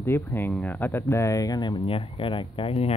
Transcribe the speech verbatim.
tiếp hàng ét ét đê cái này mình nha. Cái này cái thứ hai